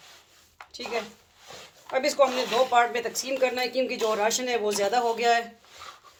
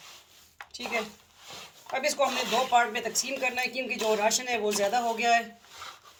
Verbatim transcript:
ठीक है, अब इसको हमने दो पार्ट में तकसीम करना है क्योंकि जो राशन है वो ज़्यादा हो गया है।